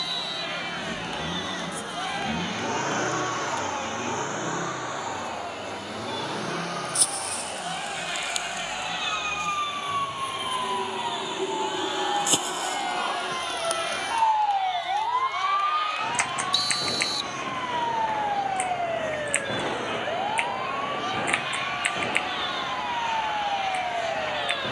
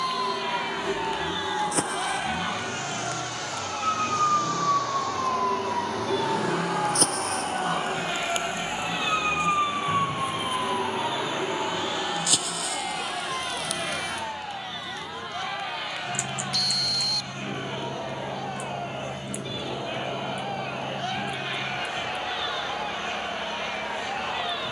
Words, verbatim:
(no speech)